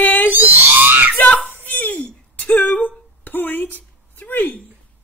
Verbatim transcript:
is Duffy two point three.